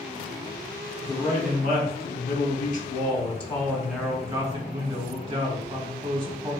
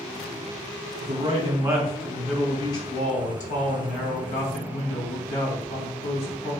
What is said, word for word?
To the right and left, in the middle of each wall, a tall and narrow Gothic window looked out upon the closed courtyard.